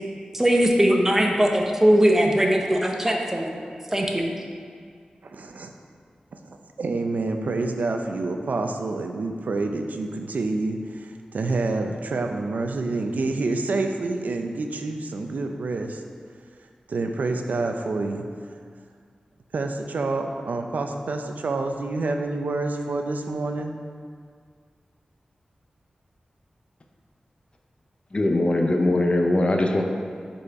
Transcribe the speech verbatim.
Please be mindful of who we are bringing to our platform. Thank you. Amen. Praise God for you, Apostle, and we pray that you continue to have traveling mercy and get here safely and get you some good rest. Then praise God for you. Pastor Charles, uh, Apostle Pastor Charles, do you have any words for this morning? Good morning, good morning, everyone. I just want